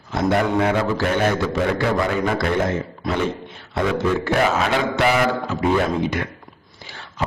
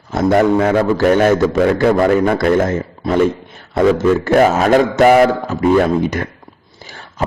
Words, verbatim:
அந்த நேரம் கைலாயத்தை பிறக்க வரையினா கைலாயம் மலை அதை பிறக்க அடர்த்தார் அப்படியே அமைக்கிட்டார்.